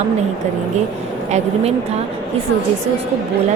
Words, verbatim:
काम नहीं करेंगे। एग्रीमेंट था, इस वजह से उसको बोला